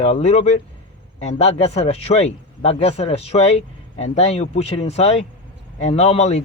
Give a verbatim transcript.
a little bit, and that gets it straight. That gets it straight, and then you push it inside, and normally